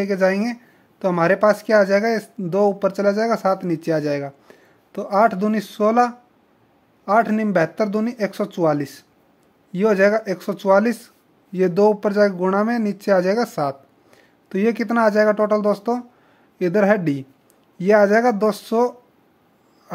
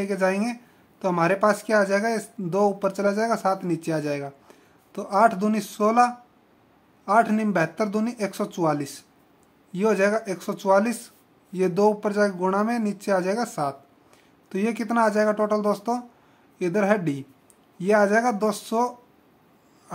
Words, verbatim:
लेके जाएंगे तो हमारे पास क्या आ जाएगा, दो ऊपर चला जाएगा, सात नीचे आ जाएगा। तो आठ दूनी सोलह, आठ निम बहत्तर, दूनी एक सौ चौवालीस, ये हो जाएगा एक सौ चौवालीस। ये दो ऊपर जाएगा गुणा में, नीचे आ जाएगा सात। तो ये कितना आ जाएगा टोटल दोस्तों, इधर है डी, ये आ जाएगा दो सौ